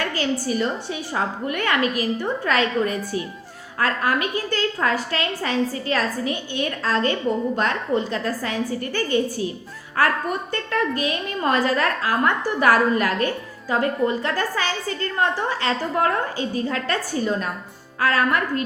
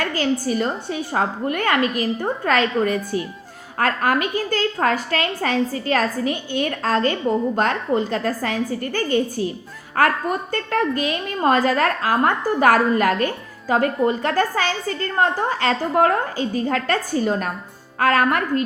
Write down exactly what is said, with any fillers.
Game ছিল সেই সবগুলোই আমি কিন্তু ট্রাই করেছি। আর আমি কিন্তু এই ফার্স্ট টাইম সায়েন্স সিটি আসিনি, এর আগে বহুবার কলকাতা সায়েন্স সিটিতে গেছি। আর প্রত্যেকটা গেমই মজাদার, আমার তো দারুণ লাগে। তবে কলকাতা সায়েন্স সিটির মতো এত বড় এই দীঘাটা ছিল না। আর আমার